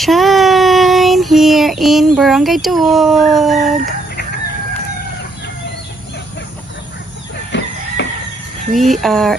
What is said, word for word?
Shine here in Barangay Tuwog. We are